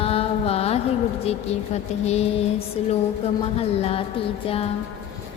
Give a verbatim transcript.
ਵਾਹਿਗੁਰੂ ਜੀ ਕੀ ਫਤਿਹ। ਸ਼ਲੋਕ ਮਹੱਲਾ ਤੀਜਾ।